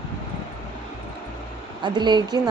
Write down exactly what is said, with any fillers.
അതിലേക്ക്